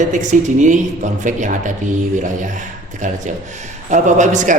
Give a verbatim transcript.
Deteksi dini konflik yang ada di wilayah Tegalrejo. Uh, Bapak Ibu sekalian,